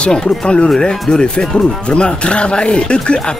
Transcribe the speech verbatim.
pour prendre le relais de refaire, pour vraiment travailler et qu'après